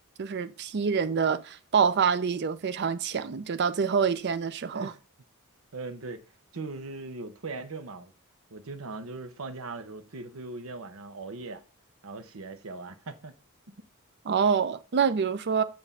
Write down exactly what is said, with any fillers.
就是 P 人的爆发力就非常强，就到最后一天的时候。嗯，对，就是有拖延症嘛，我经常就是放假的时候最最后一天晚上熬夜，然后写写完。哦，那比如说。